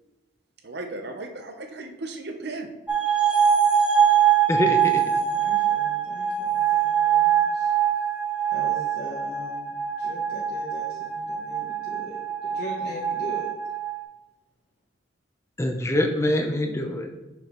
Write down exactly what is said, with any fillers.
I like that. I like that. I like how you pushing your pen. Thank you. Thank you. That was the um, drip that did that to me, that made me do it. The drip made me do it. The drip made me do it.